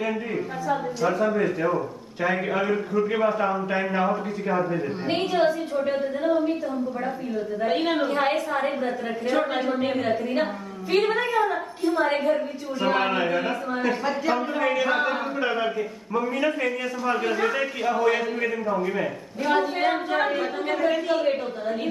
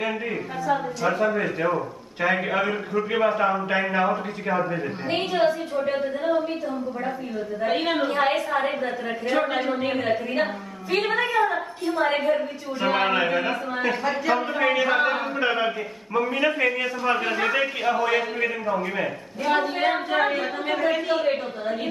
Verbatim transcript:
हर साल भेजते हो, चाहे अगर खुद के पास टाइम ना हो तो किसी के हाथ भेज देते हैं। नहीं, जब असि छोटे होते थे ना मम्मी तो हमको बड़ा फील होता था कि हाय सारे व्रत रख रहे हैं, छोटे भी रख रही ना, फील पता क्या होता कि हमारे घर भी चूड़ियां आएगा ना। हम तो फेनियां खाते हैं बड़ा करके, मम्मी ना फेनियां संभाल के रखते थे कि हो या दिन खाऊंगी मैं। आज ले हम तो वेट होता था।